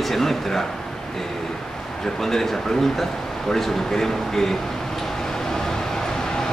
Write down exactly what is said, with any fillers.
Es nuestra eh, responder esa pregunta, por eso que queremos que